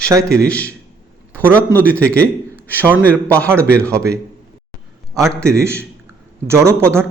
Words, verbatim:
সাঁইত্রিশ, ফোরাত নদী থেকে স্বর্ণের পাহাড় বের হবে। আটত্রিশ, জড় পদার্থ